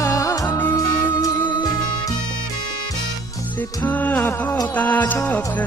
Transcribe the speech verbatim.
สิบห้าพ่อตาชอบใคร